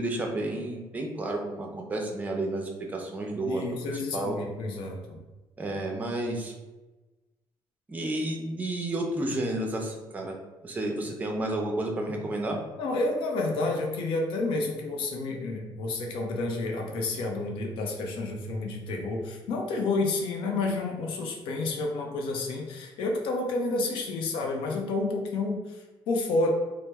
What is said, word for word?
Deixar bem, bem claro como acontece, né, ali nas explicações do ator principal. Isso, exato. É, mas e de outros gêneros assim, cara? Você, você tem mais alguma coisa para me recomendar? Não, eu, na verdade, eu queria até mesmo que você me, você que é um grande apreciador de- das questões do filme de terror, não terror em si, né, mas um, um suspense, alguma coisa assim, eu que estava querendo assistir, sabe, mas eu estou um pouquinho por fora.